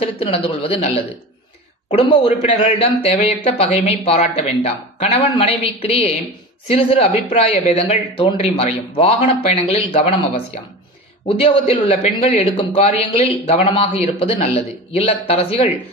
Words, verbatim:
அனுசரித்து நடந்து கொள்வது நல்லது. குடும்ப உறுப்பினர்களிடம் தேவையற்ற பகைமை பாராட்ட வேண்டாம். கணவன் மனைவிக்கிடையே சிறு சிறு அபிப்பிராய பேதங்கள் தோன்றி மறையும். வாகன பயணங்களில் கவனம் அவசியம். உத்தியோகத்தில் உள்ள பெண்கள் எடுக்கும் காரியங்களில் கவனமாக இருப்பது நல்லது. இல்லத்தரசிகள்